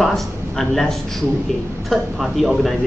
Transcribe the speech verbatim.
trust unless through a third-party organization.